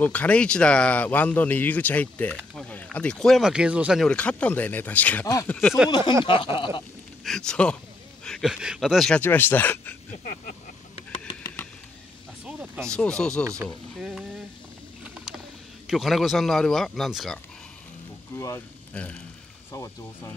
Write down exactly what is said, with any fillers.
金市田ワンドの入り口入って、はいはい、あの時小山慶三さんに俺勝ったんだよね、確か。あ、そうなんだ。そう、私勝ちました。あ、そうだったんですか。そうそうそうそう。へー。今日金子さんのあれは何ですか。僕は、ええ、沢町さん